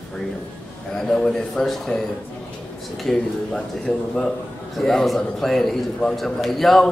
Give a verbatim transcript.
Freedom. And I know when it first came, security was about to hit him up. Because yeah. I was on the plane and he just walked up like, yo,